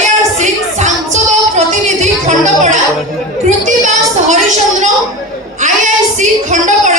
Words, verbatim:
सांसद प्रतिनिधि खंडपड़ा कृतिका हरिचंद्र आईआईसी खंडपड़ा।